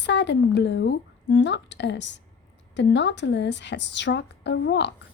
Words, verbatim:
sudden blow knocked us. The Nautilus had struck a rock.